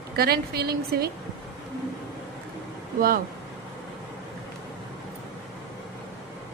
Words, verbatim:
Current feelings ఇవి. Wow.